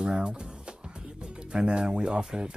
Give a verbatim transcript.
around. And then we offered